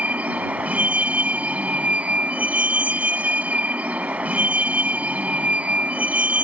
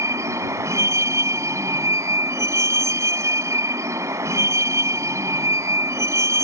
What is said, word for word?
(no speech)